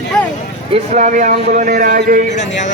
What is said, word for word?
ইসলামী আন্দোলনের আয়োজনে